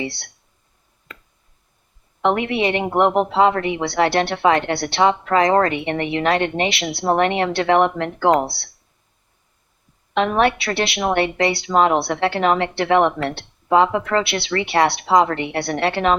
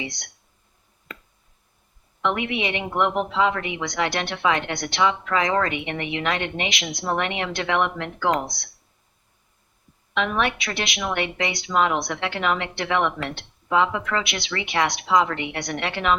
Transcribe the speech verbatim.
Alleviating global poverty was identified as a top priority in the United Nations Millennium Development Goals. Unlike traditional aid-based models of economic development, B O P approaches recast poverty as an economic